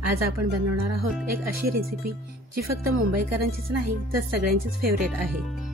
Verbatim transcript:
आज आपण बनवणार आहोत एक अशी रेसिपी जी फक्त मुंबईकरांचीच नाही तर सगळ्यांचीच फेवरेट आहे।